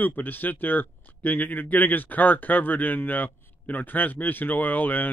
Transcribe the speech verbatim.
But to sit there getting, you know, getting his car covered in, uh, you know, transmission oil and